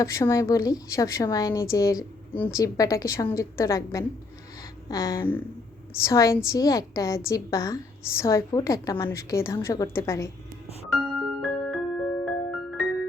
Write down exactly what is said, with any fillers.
সবসময় বলি, সবসময় নিজের জিহ্বাটাকে সংযুক্ত রাখবেন। ছয় ইঞ্চি একটা জিহ্বা ছয় ফুট একটা মানুষকে ধ্বংস করতে পারে।